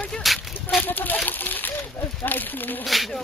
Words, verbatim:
We're doing